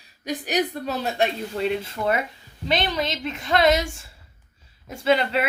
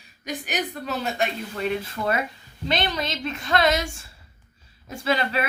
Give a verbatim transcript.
This is the moment that you've waited for, mainly because it's been a very